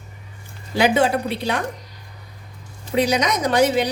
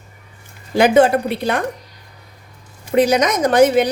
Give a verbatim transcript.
லட்டு ஆட்டம் பிடிக்கலாம். அப்படி இல்லைன்னா இந்த மாதிரி வெள்ளை